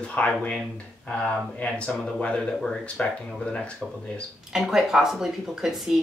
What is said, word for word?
high wind um, and some of the weather that we're expecting over the next couple of days. And quite possibly people could see